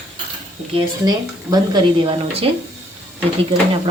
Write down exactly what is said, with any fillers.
ગેસને બંધ કરી દેવાનો છે, જેથી કરીને આપણો